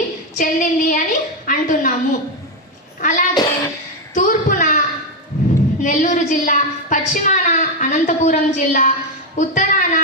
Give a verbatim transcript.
చెందింది అని అంటున్నాము. అలాగే తూర్పున నెల్లూరు జిల్లా, పశ్చిమాన అనంతపురం జిల్లా, ఉత్తరాన